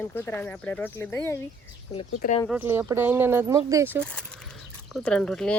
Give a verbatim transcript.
કૂતરાને આપણે રોટલી દઈ આવી એટલે કૂતરાની રોટલી આપણે અહીંને જ મૂકી દઈશું. કૂતરાની રોટલી